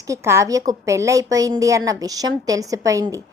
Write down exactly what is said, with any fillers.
కావ్యకు పెళ్ళైపోయింది అన్న విషయం తెలిసిపోయింది.